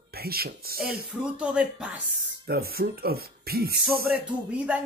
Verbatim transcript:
patience. El fruto de paz. The fruit of peace. Sobre tu vida en